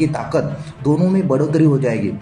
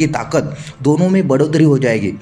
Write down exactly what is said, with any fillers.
की ताकत दोनों में बढ़ोतरी हो जाएगी।